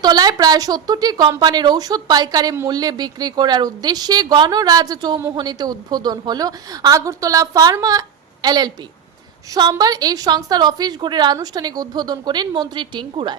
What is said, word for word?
তলায় প্রায় সত্তরটি কোম্পানির ঔষধ পাইকারি মূল্যে বিক্রি করার উদ্দেশ্যে গণরাজ চৌমুহনীতে উদ্বোধন হলো আগরতলা ফার্মা এলএলপি। সোমবার এই সংস্থার অফিস ঘরের আনুষ্ঠানিক উদ্বোধন করেন মন্ত্রী টিঙ্কু রায়।